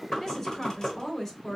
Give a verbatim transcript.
Missus Crump is always poor.